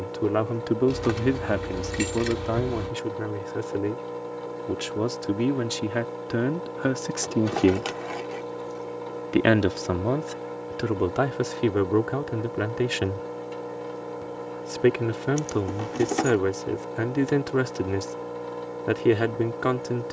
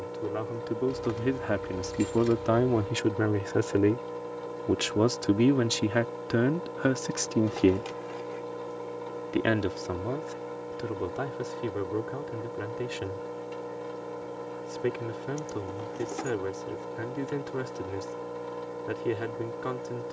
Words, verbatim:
to allow him to boast of his happiness before the time when he should marry Cecily, which was to be when she had turned her sixteenth year. At the end of some months, a terrible typhus fever broke out in the plantation. He spake in a firm tone of his services and disinterestedness, that he had been content